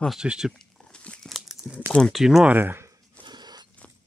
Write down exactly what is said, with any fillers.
Asta este continuarea